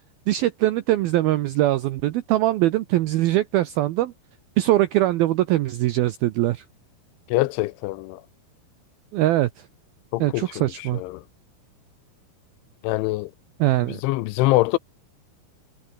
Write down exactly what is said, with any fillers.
Diş etlerini temizlememiz lazım dedi. Tamam dedim, temizleyecekler sandım. Bir sonraki randevuda temizleyeceğiz dediler. Gerçekten mi? Evet. Çok Yani çok kötüymüş saçma. ya. Yani Yani bizim bizim orada